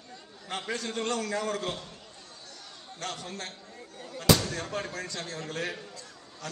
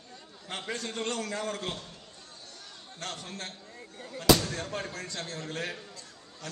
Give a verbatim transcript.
நான் பேசினதுல உங்களுக்கு ஞாபகம் இருக்கும். நான் சொன்னேன், எடப்பாடி பழனிசாமி அவர்களே